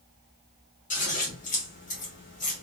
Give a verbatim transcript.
(no speech)